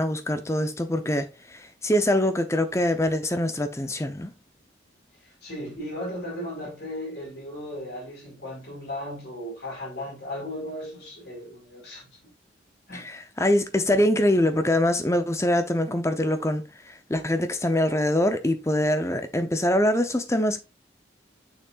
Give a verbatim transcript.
a buscar todo esto porque sí es algo que creo que merece nuestra atención, ¿no? Sí, iba a tratar de mandarte el libro de Alice en Quantum Land o Jaja Land, algo de uno de esos eh, universos. Ay, es- estaría increíble porque además me gustaría también compartirlo con la gente que está a mi alrededor y poder empezar a hablar de estos temas